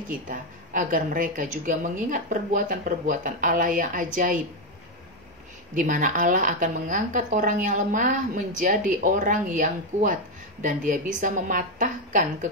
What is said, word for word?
kita agar mereka juga mengingat perbuatan-perbuatan Allah yang ajaib, di mana Allah akan mengangkat orang yang lemah menjadi orang yang kuat, dan Dia bisa mematahkan